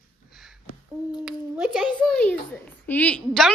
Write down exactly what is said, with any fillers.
Which ice is this? You don't